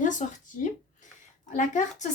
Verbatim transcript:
bien sorti. La carte